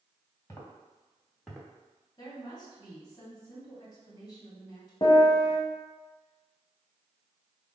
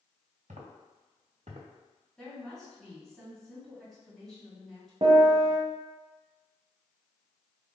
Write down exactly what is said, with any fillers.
There must be some simple explanation of the natural